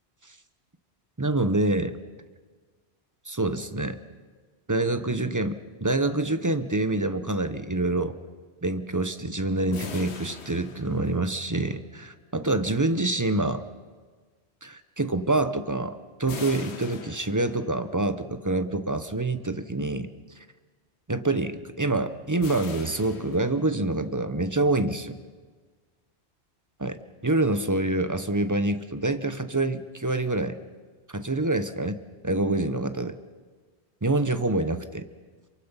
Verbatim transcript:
なので、そうですね。大学受験、大学受験っていう意味でもかなりいろいろ勉強して自分なりにテクニック知ってるっていうのもありますし、あとは自分自身今、結構バーとか、東京行った時、渋谷とかバーとかクラブとか遊びに行った時に、やっぱり今、インバウンドですごく外国人の方がめちゃ多いんですよ。はい。夜のそういう遊び場に行くと、大体はち割、きゅう割ぐらい、はち割ぐらいですかね。外国人の方で。日本人ほぼいなくて。